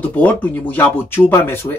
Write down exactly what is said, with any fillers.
the board to you Yabo Juba Meswe